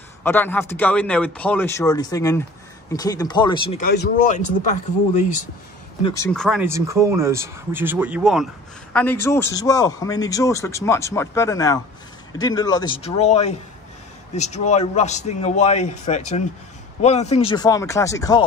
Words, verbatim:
I don't have to go in there with polish or anything and, and keep them polished, and it goes right into the back of all these nooks and crannies and corners, which is what you want. And the exhaust as well. I mean, the exhaust looks much, much better now. It didn't look like this dry, this dry rusting away effect. And one of the things you find with classic cars,